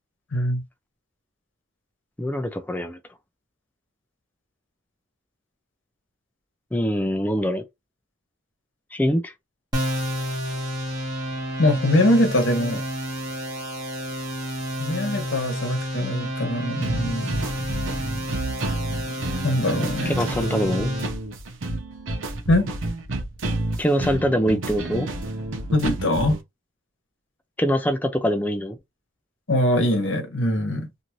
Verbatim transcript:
うん。売られたからやめた。うーん、なんだろう。ヒント。まあ、褒められたでも、褒められたじゃなくてもいいかな。なんだろうね。けなされたでもんけなされたでもいいってこと？なんて言った？けなされたとかでもいいの？ああ、いいね。うん。